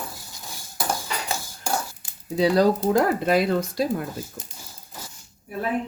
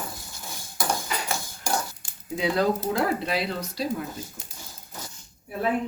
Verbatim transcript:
ಇದೆಲ್ಲವೂ ಕೂಡ ಡ್ರೈ ರೋಸ್ಟೇ ಮಾಡಬೇಕು. ಎಲ್ಲ